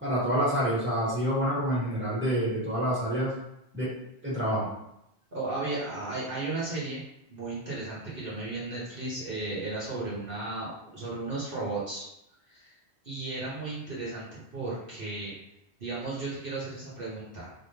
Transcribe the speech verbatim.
para todas las áreas, o sea, ha sido buena como en general de, de todas las áreas de, de trabajo. Oh, había, hay, hay una serie muy interesante que yo me vi en Netflix, eh, era sobre una, sobre unos robots y era muy interesante porque, digamos, yo te quiero hacer esa pregunta.